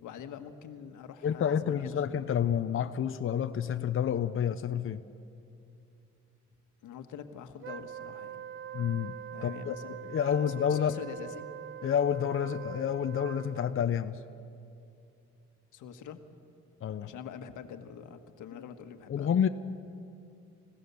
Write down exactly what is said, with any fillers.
وبعدين بقى ممكن اروح وانت انت بالنسبه لك، اسافر. انت لو معاك فلوس وقالوا لك تسافر دوله اوروبيه تسافر فين؟ انا قلت لك بقى اخد جوله الصراحه يعني. امم فاهم طب يعني مثلا. ايه آه، اول سو- دوله؟ سويسرا دي اساسي. ايه اول دوله لازم ايه اول دوله لازم تعدي عليها مثلا؟ سويسرا. ايوه. عشان انا بقى بحبها بجد برضه، أنا كنت من غير ما تقول لي بحبها قولهم قوي. لي.